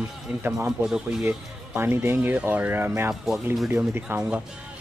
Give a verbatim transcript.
इन तमाम पौधों को ये पानी देंगे और मैं आपको अगली वीडियो में दिखाऊंगा